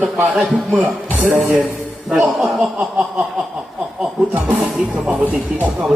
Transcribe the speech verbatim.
จะปาได้ทุกเมื่อใจเย็นได้หรอพุทธังปฏิทิสมังปฏิทิส